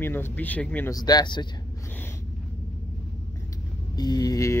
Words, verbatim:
мінус, більше як мінус десять. І